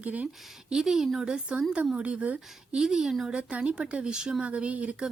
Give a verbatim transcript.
இது என்னோட சொந்த முடிவு, இது என்னோட தனிப்பட்ட விஷயமாகவே இருக்க